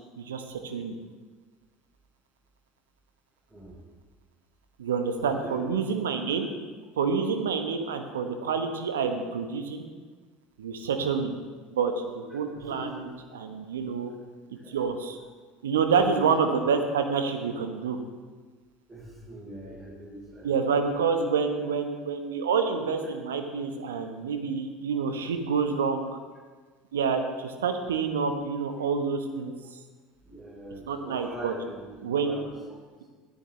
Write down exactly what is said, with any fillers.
you just settle me. You understand? For using my name, for using my name and for the quality I am producing, you settle me. But the whole plant and you know, it's yours. You know that is one of the best partnership you can do. Yeah, yeah, that's right. Yes, right. Because when when when we all invest in my place and maybe you know shit goes wrong, yeah, to start paying off, you know, all those things, Yeah, it's it's not too much nice. But time to do all when these things.